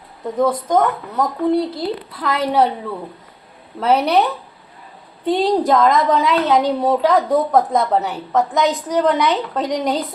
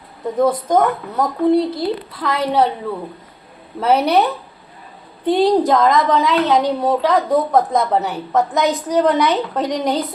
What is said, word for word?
तो दोस्तों मकुनी की फाइनल लुक। मैंने तीन जाड़ा बनाई यानी मोटा, दो पतला बनाई। पतला इसलिए बनाई, पहले नहीं